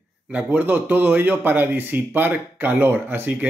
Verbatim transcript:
¿De acuerdo? Todo ello para disipar calor. Así que